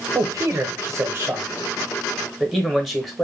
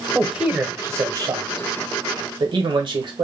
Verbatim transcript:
"Oh, Peter," said Charlotte. But even when she explained